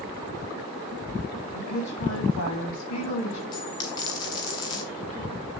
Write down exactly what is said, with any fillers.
The H five virus speedily